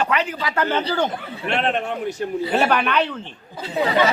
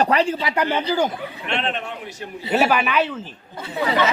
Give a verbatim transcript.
குழந்தைக்கு பார்த்தா மெஞ்சிடும் இல்லப்பா நாய் உண்ணி